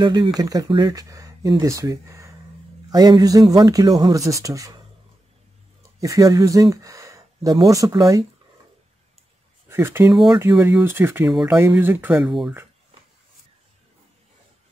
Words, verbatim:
We can calculate in this way. I am using one kilo ohm resistor. If you are using the more supply, fifteen volt, you will use fifteen volt. I am using twelve volt.